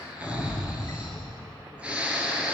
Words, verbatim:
(no speech)